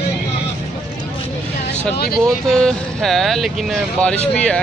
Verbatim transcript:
सर्दी बहुत है लेकिन बारिश भी है।